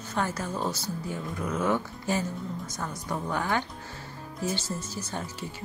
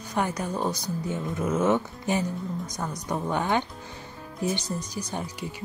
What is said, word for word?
faydalı olsun deyə vururuq. Yəni vurmasanız da olar. Bilirsiniz ki, sakit